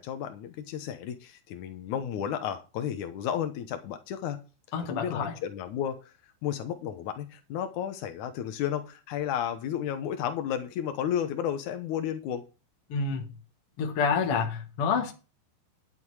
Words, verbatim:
cho bạn những cái chia sẻ đi, thì mình mong muốn là, ờ, có thể hiểu rõ hơn tình trạng của bạn trước ha. Ơ, Thì cho không bạn biết câu là cái hỏi. chuyện mà mua mua sắm bốc đồng của bạn ấy, nó có xảy ra thường xuyên không? Hay là ví dụ như là mỗi tháng một lần khi mà có lương thì bắt đầu sẽ mua điên cuồng? Ừm, thực ra á là nó s